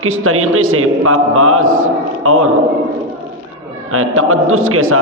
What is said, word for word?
किस तरीक़े से पाकबाज और तक़द्दुस के साथ